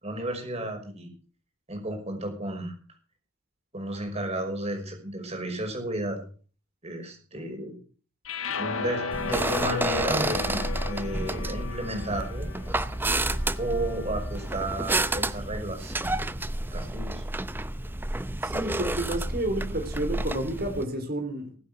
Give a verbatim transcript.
la universidad y en conjunto con, con los encargados del, del servicio de seguridad, este, de, de qué manera de, de implementarlo o ajustar esas reglas, castigos. Sí, es que una infracción económica pues es un